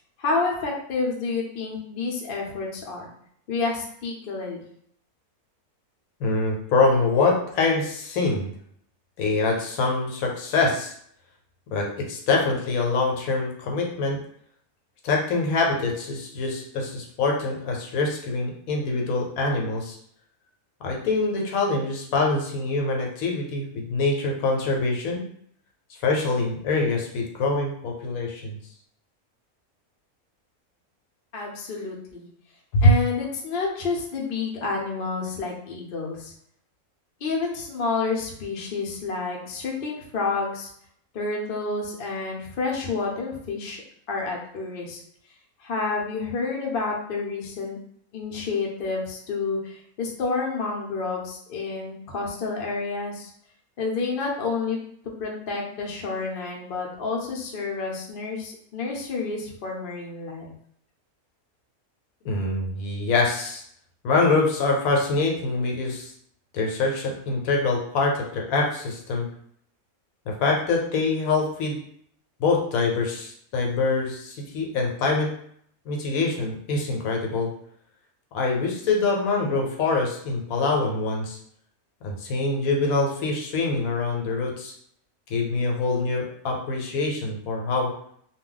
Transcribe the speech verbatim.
How effective do you think these efforts are, realistically? Mm, from what I've seen, they had some success, but it's definitely a long term commitment. Protecting habitats is just as important as rescuing individual animals. I think the challenge is balancing human activity with nature conservation, especially in areas with growing populations. Absolutely. And it's not just the big animals like eagles. Even smaller species like certain frogs, turtles, and freshwater fish are at risk. Have you heard about the recent initiatives to restore mangroves in coastal areas? They not only to protect the shoreline but also serve as nurs- nurseries for marine life. Mm, yes, mangroves are fascinating because they're such an integral part of the ecosystem. The fact that they help with both diverse, diversity and climate mitigation is incredible. I visited a mangrove forest in Palawan once, and seeing juvenile fish swimming around the roots gave me a whole new appreciation for how